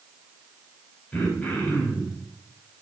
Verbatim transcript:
(no speech)